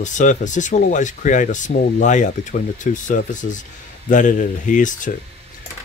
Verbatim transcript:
the surface. This will always create a small layer between the two surfaces that it adheres to.